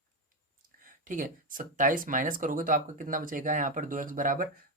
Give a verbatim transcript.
ठीक है। सत्ताईस माइनस करोगे तो आपका कितना बचेगा यहाँ पर, दो एक्स बराबर